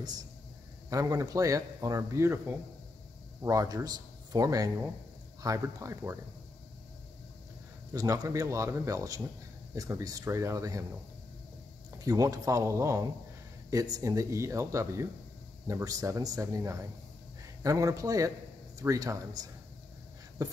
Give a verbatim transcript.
and I'm going to play it on our beautiful Rogers four manual hybrid pipe organ. There's not going to be a lot of embellishment. It's going to be straight out of the hymnal. If you want to follow along, it's in the E L W, number seven seventy-nine. And I'm going to play it three times.